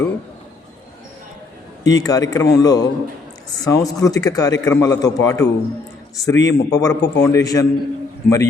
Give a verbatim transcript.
ఈ కార్యక్రమంలో సాంస్కృతిక కార్యక్రమాలతో పాటు శ్రీ ముప్పవరపు ఫౌండేషన్ మరియు